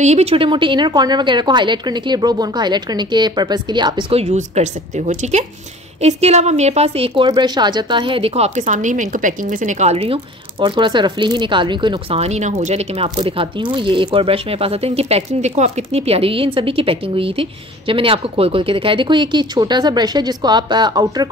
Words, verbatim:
तो ये भी छोटे मोटे इनर कॉर्नर वगैरह को हाईलाइट करने के लिए, ब्रो बोन को हाईलाइट करने के पर्पस के लिए आप इसको यूज कर सकते हो, ठीक है। इसके अलावा मेरे पास एक और ब्रश आ जाता है, देखो आपके सामने ही मैं इनको पैकिंग में से निकाल रही हूँ और थोड़ा सा रफली ही निकाल रही हूँ, कोई नुकसान ही ना हो जाए, लेकिन मैं आपको दिखाती हूँ। ये एक और ब्रश मेरे पास आता है, इनकी पैकिंग देखो आप कितनी प्यारी हुई है, इन सभी की पैकिंग हुई थी जब मैंने आपको खोल खोल के दिखाया। देखो ये कि छोटा सा ब्रश है जिसको आप आउटर